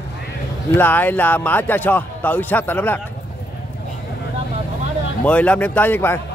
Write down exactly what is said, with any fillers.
Lại là Mã Cha So tự sát tại Đắk Lắk. mười lăm điểm tới nha các bạn.